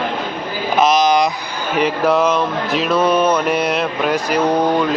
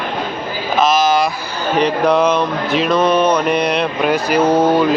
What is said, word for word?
આ એકદમ ઝીણું અને ફ્રેશ એવું